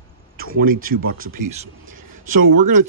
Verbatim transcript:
twenty-two bucks a piece. So we're gonna